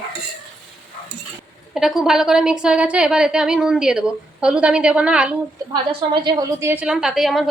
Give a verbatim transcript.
এটা খুব ভালো করে মিক্স হয়ে গেছে। এবার এতে আমি নুন দিয়ে দেবো। হলুদ আমি দেবো না, আলু ভাজার সময় যে হলুদ দিয়েছিলাম তাতেই আমার